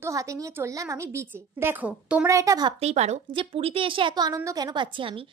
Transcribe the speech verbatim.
তো হাতে নিয়ে চললাম আমি বিচে। দেখো তোমরা এটা ভাবতেই পারো যে পুরীতে এসে এত আনন্দ কেন পাচ্ছি আমি,